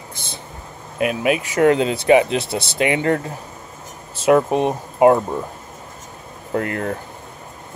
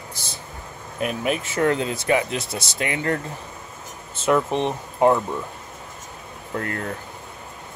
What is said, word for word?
and make sure that it's got just a standard circle arbor for your